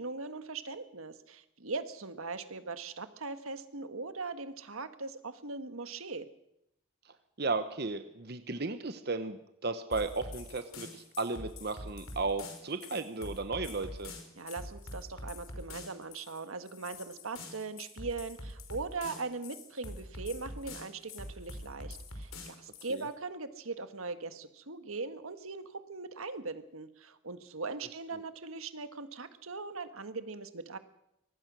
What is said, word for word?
Und Verständnis, wie jetzt zum Beispiel bei Stadtteilfesten oder dem Tag des offenen Moschee. Ja, okay. Wie gelingt es denn, dass bei offenen Festen wirklich alle mitmachen, auch zurückhaltende oder neue Leute? Ja, lass uns das doch einmal gemeinsam anschauen. Also gemeinsames Basteln, Spielen oder einem Mitbringbuffet machen den Einstieg natürlich leicht. Gastgeber Okay. können gezielt auf neue Gäste zugehen und sie in Gruppen mit einbinden. Und so entstehen dann Verstehe. natürlich schnell Kontakte und ein angenehmes Miteinander.